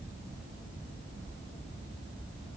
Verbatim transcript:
(no speech)